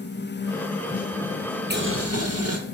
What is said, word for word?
(no speech)